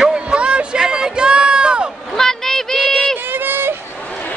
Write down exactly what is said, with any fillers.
Go, Shane, go! Come on, Navy!